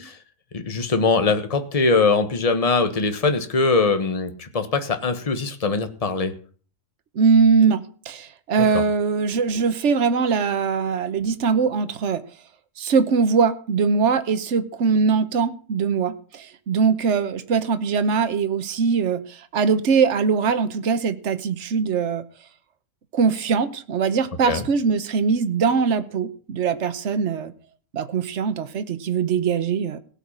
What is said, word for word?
Justement, là, quand tu es, heu, en pyjama au téléphone, est-ce que, hem, tu penses pas que ça influe aussi sur ta manière de parler? Mmh, non. D'accord. Heu, je je fais vraiment la le distinguo entre ce qu'on voit de moi et ce qu'on entend de moi. Donc heu, je peux être en pyjama et aussi, heu, adopter à l'oral, en tout cas, cette attitude, heu, confiante, on va dire, parce OK. que je me serais mise dans la peau de la personne, heu, bah, confiante, en fait et qui veut dégager, heu